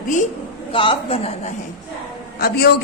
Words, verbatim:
भी काफ बनाना है। अब ये